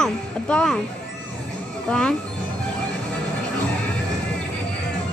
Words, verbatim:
A bomb. Bomb.